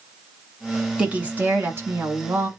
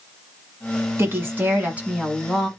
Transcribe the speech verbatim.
Dickie stared at me a long